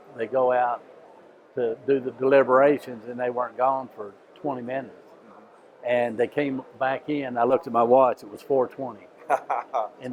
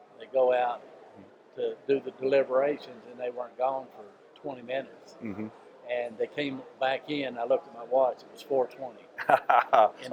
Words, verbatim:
they go out to do the deliberations, and they weren't gone for twenty minutes. Mm-hmm. And they came back in. I looked at my watch. It was four twenty.